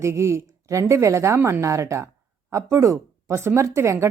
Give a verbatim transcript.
దిగి రండి వెళదాం అన్నారట. అప్పుడు పశుమర్తి వెంకట